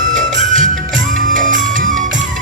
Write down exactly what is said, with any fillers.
(no speech)